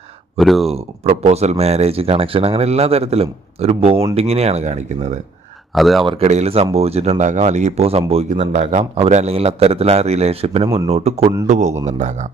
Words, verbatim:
ഒരു proposal, marriage, connection, അങ്ങനെ എല്ലാ തരത്തിലും ഒരു ബോണ്ടിങ്ങിനെയാണ് കാണിക്കുന്നത്. അത് അവർക്കിടയിൽ സംഭവിച്ചിട്ടുണ്ടാകാം, അല്ലെങ്കിൽ ഇപ്പോൾ സംഭവിക്കുന്നുണ്ടാകാം. അവരല്ലെങ്കിൽ അത്തരത്തിൽ ആ റിലേഷൻഷിപ്പിനെ മുന്നോട്ട് കൊണ്ടുപോകുന്നുണ്ടാകാം.